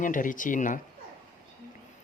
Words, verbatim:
dari Cina.